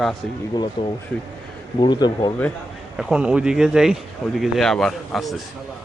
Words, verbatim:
আছে, এগুলো তো অবশ্যই গরুতে ভরবে। এখন ওইদিকে যাই, ওইদিকে যাই আবার আসতেছি।